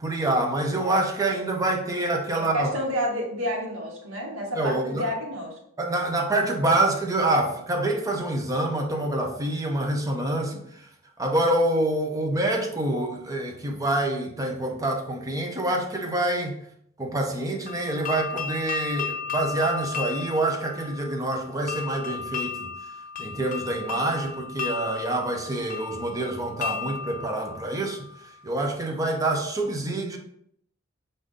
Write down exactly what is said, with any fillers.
por I A, mas eu acho que ainda vai ter Em aquela. questão de a- diagnóstico, né? Nessa É, parte o- de diagnóstico. na, na parte básica de, ah, acabei de fazer um exame, uma tomografia, uma ressonância. Agora, o, o médico eh, que vai estar em contato com o cliente, eu acho que ele vai, com o paciente, né? Ele vai poder basear nisso aí. Eu acho que aquele diagnóstico vai ser mais bem feito em termos da imagem, porque a I A vai ser, os modelos vão estar muito preparados para isso. Eu acho que ele vai dar subsídio